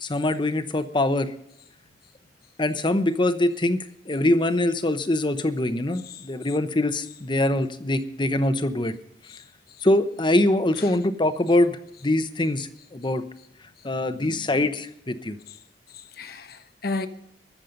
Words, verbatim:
some are doing it for power, and some because they think everyone else also is also doing, you know, everyone feels they are also they, they can also do it. So I also want to talk about these things, about uh, these sides with you. Uh,